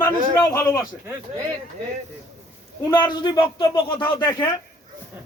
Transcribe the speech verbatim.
মানুষরাও ভালোবাসে। উনার যদি বক্তব্য কোথাও দেখে